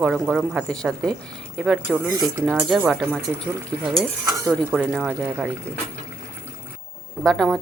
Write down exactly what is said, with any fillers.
গরম গরম ভাতের সাথে। এবার চলুন দেখে নেওয়া যায় বাটা মাছের ঝোল কীভাবে তৈরি করে নেওয়া যায় বাড়িতে। বাটা মাছ